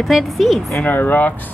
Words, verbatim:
Plant the seeds. And our rocks.